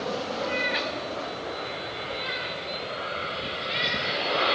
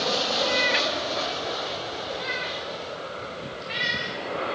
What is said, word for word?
(no speech)